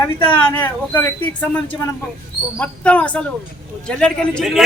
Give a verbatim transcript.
కవిత అనే ఒక వ్యక్తికి సంబంధించి మనం మొత్తం అసలు జల్లెడికి